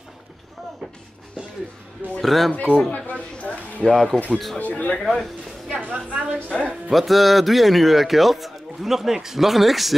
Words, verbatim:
Remco. Ja, kom goed. Ziet er lekker uit. Ja, waar is het? Wat uh, doe jij nu, uh, Kjeld? Ik doe nog niks. Nog niks?